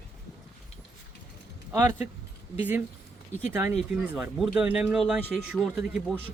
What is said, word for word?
Artık bizim iki tane ipimiz var. Burada önemli olan şey şu ortadaki boşluk